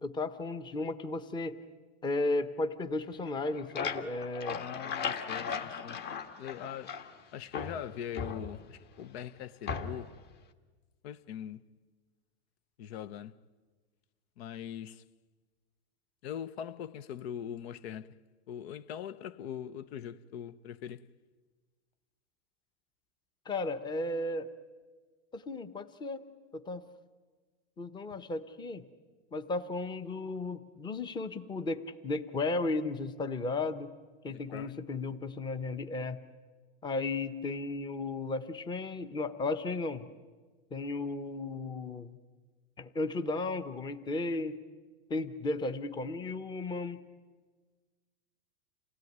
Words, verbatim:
Eu tava falando de uma que você é, pode perder os personagens, sabe? É, Ah, sim, sim, sim. Eu, ah, acho que eu já vi aí o, acho que o B R K S Du, foi assim, jogando. Mas eu falo um pouquinho sobre o, o Monster Hunter. Ou, ou então outra, o, outro jogo que tu preferir. cara, é. Assim, pode ser. Eu tava tentando achar aqui, mas tá falando do- dos estilos tipo The, The Quarry, não sei se tá ligado. Que aí The tem como Quarry. você perder o personagem ali. É. Aí tem o Life is Strange. Não, Life is Strange não. Tem o Until Dawn, que eu comentei. Tem Detroit Become Human.